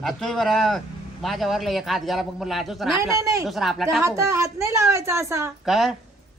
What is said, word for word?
आता तुम्ही बरं माझ्या वरला एक हात गेला मग म्हणलं दुसरा आपला दुसरा आपला हात हात नाही लावायचा असा काय